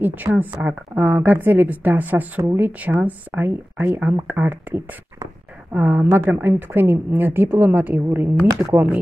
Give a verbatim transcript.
კი ჩანს აქ გაგრძელების დასასრული ჩანს აი აი ამ კარტით. მაგრამ აი თქვენი დიპლომატიური მიდგომი